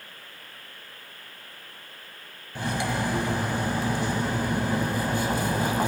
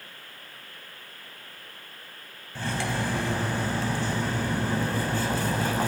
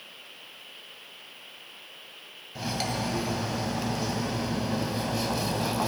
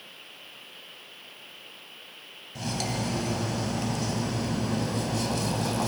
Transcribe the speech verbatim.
(no speech)